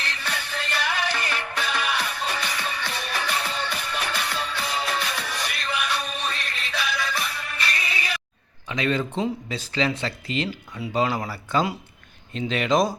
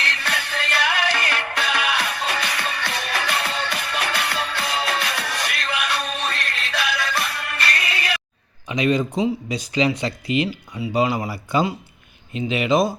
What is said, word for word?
அனைவருக்கும் பெஸ்ட்லேண்ட் சக்தியின் அன்பான வணக்கம். இந்த இடம்